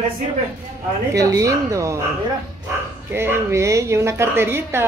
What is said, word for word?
¿Le sirve? Anita. Qué lindo. Mira. Qué bello, una carterita.